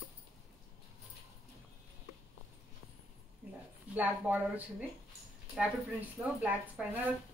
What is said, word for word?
ఇలా black border వచ్చింది rapid prints లో బ్లాక్స్ పైన